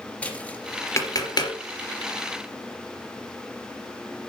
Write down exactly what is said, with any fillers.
(no speech)